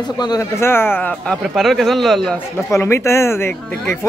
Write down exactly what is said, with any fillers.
Cuando se empezó a, a preparar lo que son las, las, las palomitas esas de, de que